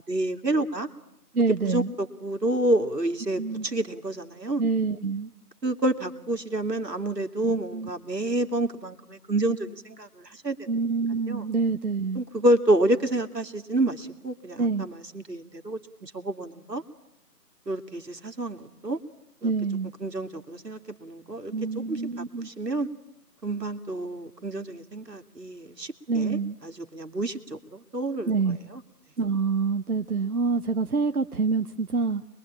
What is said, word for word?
내 회로가 그렇게 네네. 부정적으로 이제 음. 구축이 된 거잖아요. 네. 그걸 바꾸시려면 아무래도 뭔가 매번 그만큼의 긍정적인 생각을 하셔야 되는 음. 거니깐요. 네네. 좀 그걸 또 어렵게 생각하시지는 마시고 그냥 아까 네. 말씀드린 대로 쪼끔 적어 보는 거 요렇게 이제 사소한 것도 그렇게 쪼끔 네. 긍정적으로 생각해 보는 거 이렇게 쪼금씩 음. 바꾸시면 금방 또 긍정적인 생각이 쉽게 네. 아주 그냥 무의식적으로 떠오를 네. 거예요. 네. 아 네네. 아 제가 새해가 되면 진짜